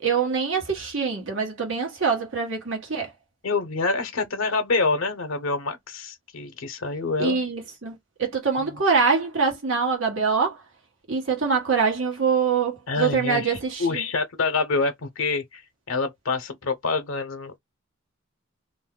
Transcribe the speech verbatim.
Eu nem assisti ainda, mas eu tô bem ansiosa pra ver como é que é. Eu vi, acho que até na H B O, né? Na H B O Max, que, que saiu ela. Isso. Eu tô tomando coragem pra assinar o H B O. E se eu tomar coragem, eu vou, vou Ai, terminar de ai, o assistir. chato da H B O é porque ela passa propaganda. no-